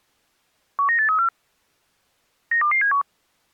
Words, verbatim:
(no speech)